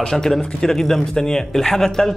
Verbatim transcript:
عشان كده ناس كتيره جدا مستنياه. الحاجه الثالثه